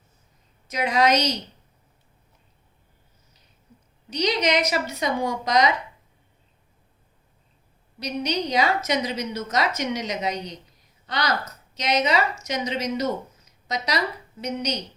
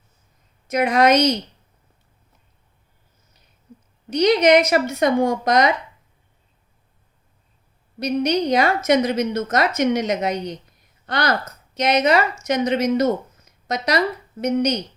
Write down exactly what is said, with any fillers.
चढ़ाई। दिए गए शब्द समूह पर बिंदी या चंद्र बिंदु का चिन्ह लगाइए। आँख क्या आएगा? चंद्र बिंदु। पतंग बिंदी।